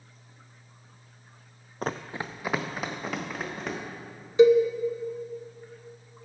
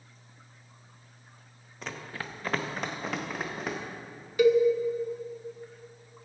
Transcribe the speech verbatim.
(no speech)